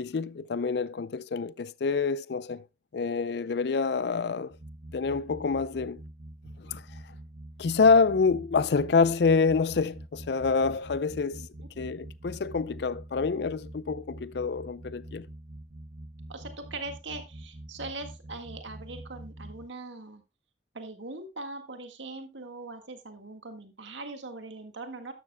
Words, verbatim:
difícil, también el contexto en el que estés, no sé, eh, debería tener un poco más de quizá, mm, acercarse, no sé, o sea, hay veces que que puede ser complicado. Para mí me resulta un poco complicado romper el hielo. O sea, ¿tú crees que sueles, eh, abrir con alguna pregunta, por ejemplo, o haces algún comentario sobre el entorno, no